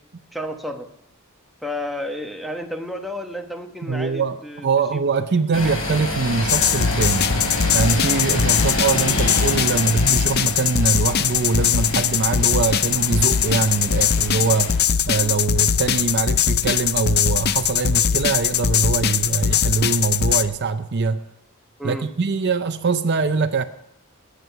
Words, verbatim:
مش انا بتصرف. فهل انت من النوع ده ولا انت ممكن عادي هو ت- هو هو تسيبه؟ اكيد ده بيختلف من شخص للتاني. يعني في مواصلات اه زي ما انت بتقول ما بتجيش يروح مكان لوحده ولازم حد معاه اللي هو كانه بيزقه، يعني من الاخر اللي هو آه، لو التاني معرفش يتكلم او حصل اي مشكله هيقدر اللي هو ي- يحل له الموضوع يساعده فيها. لكن امم. في اشخاص لا يقول لك